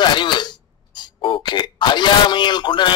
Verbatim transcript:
அறிவு. ஓகே, அறியாமையில் கொண்டு